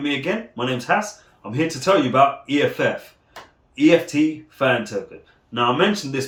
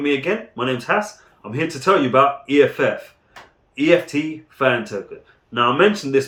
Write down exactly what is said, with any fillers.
Me again, my name's Hass. I'm here to tell you about E F F, E F T fan token. Now I mentioned this